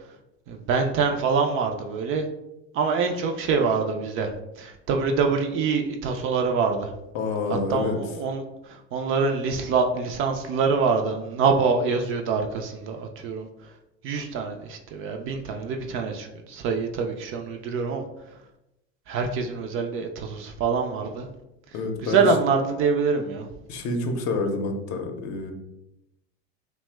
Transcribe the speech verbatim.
Ben on falan vardı böyle. Ama en çok şey vardı bizde. W W E tasoları vardı. Aa, Hatta o- evet. on, onların lisla, lisanslıları vardı. Nabo yazıyordu arkasında, atıyorum. yüz tane de işte veya bin tane de bir tane çıkıyordu. Sayıyı tabii ki şu an uyduruyorum ama herkesin özel tasosu falan vardı. Evet ben Güzel ş- anlardı diyebilirim ya. şeyi çok severdim hatta.